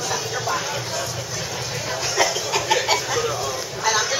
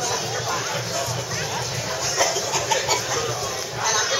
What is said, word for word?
Your body. And I'm just